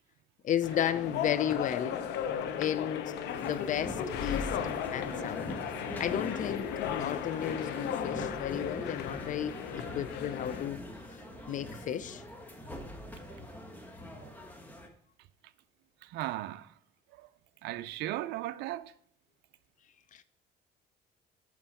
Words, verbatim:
is done very well in the west, east, and south. I don't think North Indians do fish very well. They're not very equipped with how to make fish. Huh. Are you sure about that?